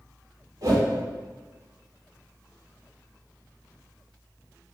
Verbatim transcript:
(no speech)